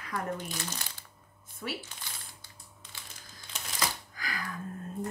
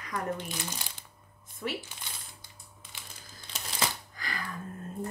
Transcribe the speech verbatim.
Halloween sweets. Um,